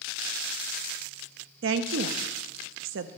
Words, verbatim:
"Thank you," said